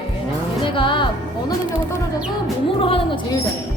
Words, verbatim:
얘네가 언어 능력은 떨어져서 몸으로 하는 건 제일 잘해요.